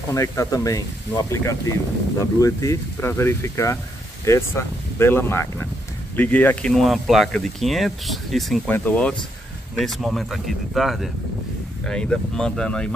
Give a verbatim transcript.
conectar também no aplicativo da Bluetooth para verificar essa bela máquina. Liguei aqui numa placa de quinhentos e cinquenta watts, nesse momento aqui de tarde, ainda mandando aí